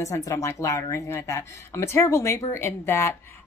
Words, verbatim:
the sense that I'm like loud or anything like that. I'm a terrible neighbor in that